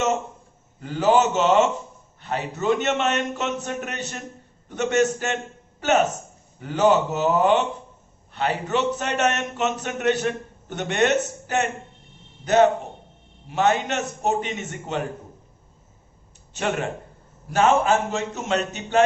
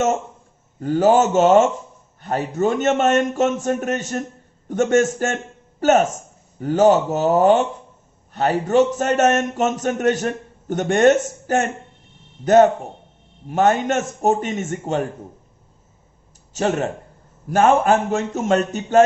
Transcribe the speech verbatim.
log of hydronium ion concentration to the base ten plus log of hydroxide ion concentration to the base ten. Therefore, minus fourteen is equal to. Children, now I am going to multiply